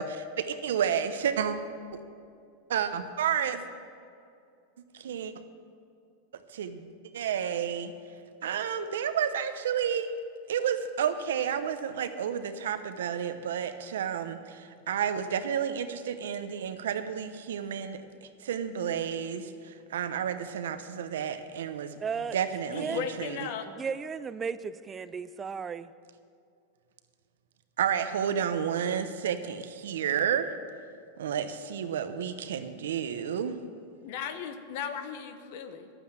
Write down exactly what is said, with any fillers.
But anyway, so um, as far as today, um, there was actually, it was okay. I wasn't like over the top about it, but um, I was definitely interested in The Incredibly Human Jason Blaze. Um, I read the synopsis of that and was uh, definitely yeah, intrigued. Yeah, you're in the Matrix, Candy. Sorry. All right, hold on one second here. Let's see what we can do. Now you, now I hear you clearly.